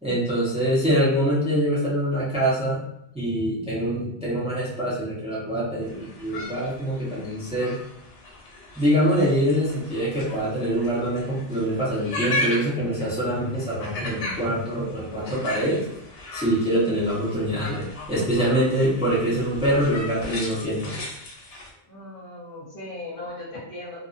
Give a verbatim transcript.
Entonces, si en algún momento yo llego a estar en una casa y tengo, un- tengo más espacio en el que la pueda tener y, y pueda como que también ser, digámosle libre en el sentido de que pueda tener un lugar donde, com- donde pasar mi tiempo y eso que no sea solamente encerrado como en un cuarto o en cuatro paredes, si quiero tener la oportunidad, ¿no? Especialmente por el que es un perro y un gato al mismo tiempo. Mm, sí, no, yo te entiendo.